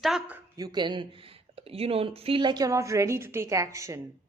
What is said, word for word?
stuck. You can, you know, feel like you're not ready to take action.